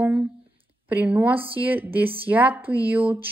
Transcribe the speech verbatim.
Prinosie desse ato e eu